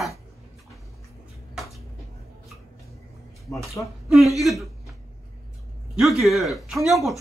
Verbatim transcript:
맛있어? 응, 이게 여기에 청양고추